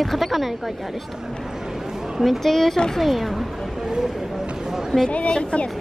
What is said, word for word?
カタカナに書いてある人めっちゃ優勝すんやん。めっちゃ勝つ。